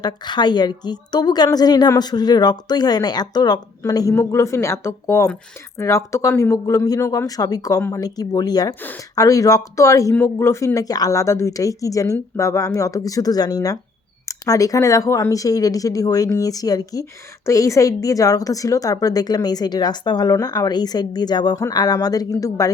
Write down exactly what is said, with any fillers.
ওটা খাই আর কি, তবু কেন জানি না আমার শরীরে রক্তই হয় না, এত রক্ত মানে হিমোগ্লোবিন এত কম, মানে রক্ত কম হিমোগ্লোবিনও কম, সবই কম, মানে কি বলি আর আর ওই রক্ত আর হিমোগ্লোবিন নাকি আলাদা দুইটাই, কি জানি বাবা, আমি অত কিছু তো জানি না। আর এখানে দেখো আমি সেই রেডি সেডি হয়ে নিয়েছি আর কি, তো এই সাইড দিয়ে যাওয়ার কথা ছিল, তারপরে দেখলাম এই সাইডে রাস্তা ভালো না, আবার এই সাইড দিয়ে যাবো এখন। আর আমাদের কিন্তু বাড়ি